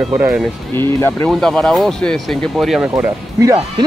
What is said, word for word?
mejorar en eso. Y la pregunta para vos es, ¿en qué podría mejorar? Mirá,